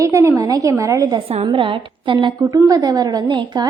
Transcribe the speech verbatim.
ಬೇಗನೆ ಮನೆಗೆ ಮರಳಿದ ಸಾಮ್ರಾಟ್ ತನ್ನ ಕುಟುಂಬದವರೊಡನೆ